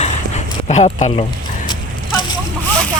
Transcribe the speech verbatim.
Tatalong.